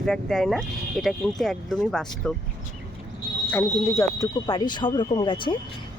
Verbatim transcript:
Bag দেয় না, এটা কিন্তু একদমই বাস্তব। আমি কিন্তু যতটুকু পারি সব রকম গাছে